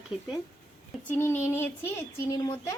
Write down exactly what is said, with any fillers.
খেতে চিনি নিয়ে নিয়েছি, চিনির মধ্যে